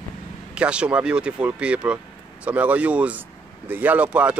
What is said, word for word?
cash out my beautiful people. So I'm going to use the yellow part